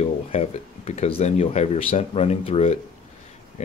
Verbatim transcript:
you'll have it, because then you'll have your scent running through it,